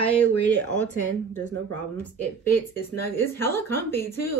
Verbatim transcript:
I rate it all ten. There's no problems. It fits. It's snug. It's hella comfy too.